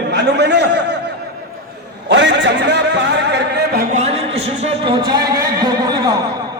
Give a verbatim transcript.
मालूम है ना? और जमुना पार करके भगवान कृष्ण को पहुंचाए गए गोकुल गांव।